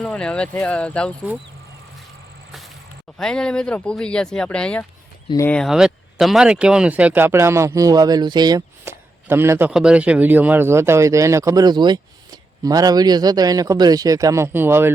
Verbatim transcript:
ને હવે જાઉં છું ફાઇનલી મિત્રો પૂગી ગયા છીએ આપણે અહીંયા ને હવે તમારે કહેવાનું છે કે આપણે આમાં શું વાવેલું છે એમ તમને તો ખબર હશે વિડીયો મારો જોતા હોય તો એને ખબર જ હોય મારા વિડીયો જોતા હોય એને ખબર હશે કે આમાં શું વાવેલું